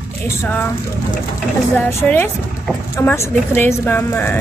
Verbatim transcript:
És a, ez az első rész. A második részben már